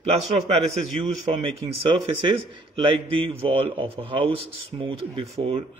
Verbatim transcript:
Plaster of Paris is used for making surfaces like the wall of a house smooth before